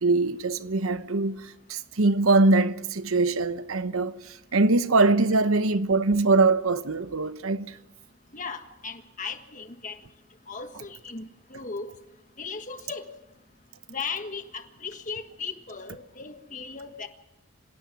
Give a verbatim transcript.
just we have to just think on that situation, and uh, and these qualities are very important for our personal growth, right? Yeah, and I think that it also improves relationships. When we appreciate people, they feel